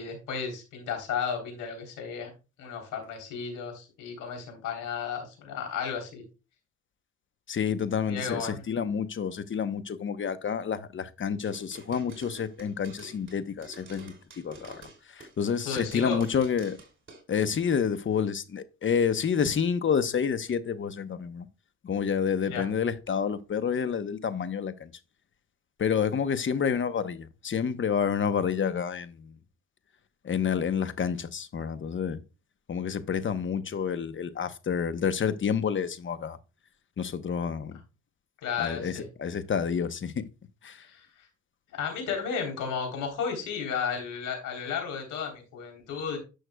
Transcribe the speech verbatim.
Y después pinta asado, pinta lo que sea, unos fernecitos y comes empanadas, una, algo así. Sí, totalmente, Mira qué se, se bueno. estila mucho, se estila mucho, como que acá las, las canchas, se se juega mucho césped en canchas sintéticas, césped sintético acá, ¿verdad? Entonces se ¿Fútbol estila cinco? mucho que, eh, sí, de, de fútbol, de, de- eh, sí, de cinco, de seis, de siete puede ser también, ¿no? Como ya de- Mira, depende del estado de los perros y del, del tamaño de la cancha. Pero es como que siempre hay una parrilla, siempre va a haber una parrilla acá en, en, el- en las canchas, ¿verdad? Entonces, como que se presta mucho el, el after, el tercer tiempo le decimos acá, nosotros a, a claro, ese, sí. a ese estadio, sí. A mí también, como, como hobby, sí, a, lo a lo largo de toda mi juventud